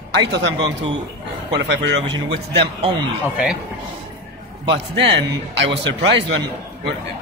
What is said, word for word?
I thought I'm going to qualify for Eurovision with them only. Okay. But then I was surprised when, when